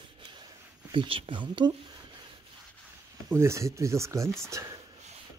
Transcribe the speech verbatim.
ein bisschen behandeln. Und jetzt seht, wie das glänzt.